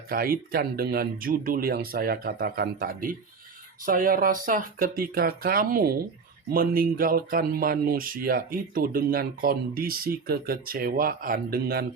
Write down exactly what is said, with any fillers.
kaitkan dengan judul yang saya katakan tadi, saya rasa ketika kamu meninggalkan manusia itu dengan kondisi kekecewaan, dengan